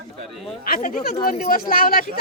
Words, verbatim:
असं तिथं दोन दिवस लावला तिथं